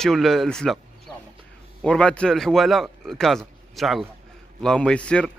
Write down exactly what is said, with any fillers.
نمشيو للفلا وربعه الحواله كازا ان شاء الله. اللهم يسر